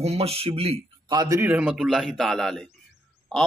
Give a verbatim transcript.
मोहम्मद शिबली कादरी रहमतुल्लाहि ताला अलैह।